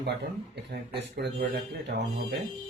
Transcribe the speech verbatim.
Button এখানে press করে ধরে রাখলে এটা অন হবে।